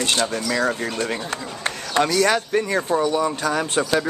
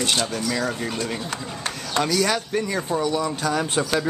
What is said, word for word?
Of the mayor of your living room. Um, he has been here for a long time, so February